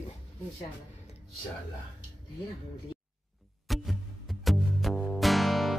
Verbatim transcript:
Inshallah. Inshallah.